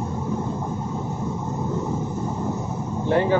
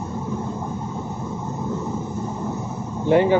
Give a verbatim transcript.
Flying